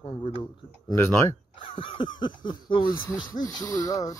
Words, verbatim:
Вам видалити? Не знаю. Ви смішний чоловік.